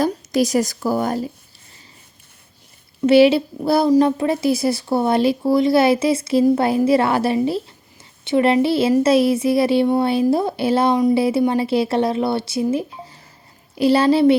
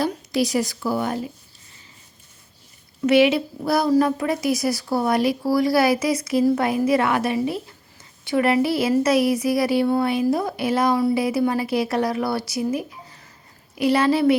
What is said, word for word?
తీసేసుకోవాలి. వేడిగా ఉన్నప్పుడే తీసేసుకోవాలి, కూల్గా అయితే స్కిన్ పైంది రాదండి. చూడండి ఎంత ఈజీగా రిమూవ్ అయిందో, ఎలా ఉండేది మనకి ఏ కలర్లో వచ్చింది. ఇలానే